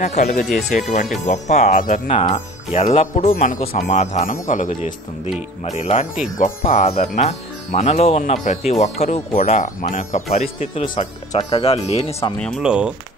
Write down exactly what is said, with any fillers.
కలుగజేసేటువంటి గొప్ప ఆదరణ ఎల్లప్పుడూ మనకు సమాధానం కలుగజేస్తుంది. మరి ఇలాంటి గొప్ప ఆదరణ మనలో ఉన్న ప్రతి ఒక్కరూ కూడా మన యొక్క పరిస్థితులు చక్కగా లేని సమయంలో